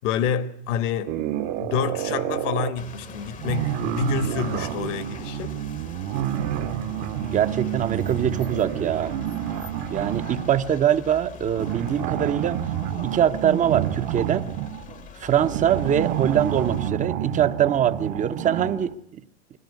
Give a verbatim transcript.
Böyle hani dört uçakla falan gitmiştim. Gitmek bir gün sürmüştü oraya gidişim. Gerçekten Amerika bize çok uzak ya. Yani ilk başta galiba e, bildiğim kadarıyla iki aktarma var Türkiye'den. Fransa ve Hollanda olmak üzere iki aktarma var diye biliyorum. Sen hangi